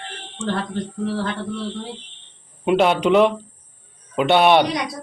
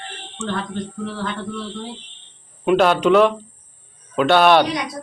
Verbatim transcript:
কোনটা হাত তুলো ওটা হাত